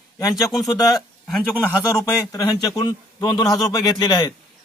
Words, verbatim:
यांच्याकडून सुद्धा ह्यांच्याकडून हजार रुपये तर ह्यांच्याकडून दोन दोन हजार रुपये घेतलेले आहेत.